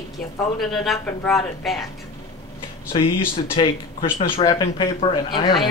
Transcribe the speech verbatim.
You folded it up and brought it back. So you used to take Christmas wrapping paper and, and iron, iron